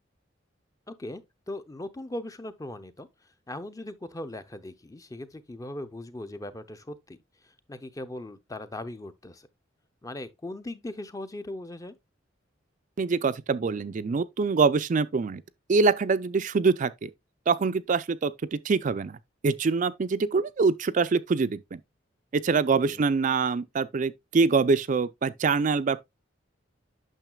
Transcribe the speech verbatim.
ওকে। তো নতুন গবেষণা প্রমাণিত এমন যদি কোথাও লেখা দেখি, সেক্ষেত্রে কিভাবে বুঝবো যে ব্যাপারটা সত্যি নাকি কেবল তারা দাবি করতেছে? মানে কোন দিক দেখে সহজে এটা বোঝা যায়? আপনি যে কথাটা বললেন যে নতুন গবেষণায় প্রমাণিত এই লেখাটা যদি শুধু থাকে তখন কিন্তু আসলে তথ্যটি ঠিক হবে না। এর জন্য আপনি যেটি করবেন যে উৎসটা আসলে খুঁজে দেখবেন। এছাড়া ওকে। গবেষণার নাম, তারপরে কে গবেষক বা জার্নাল বা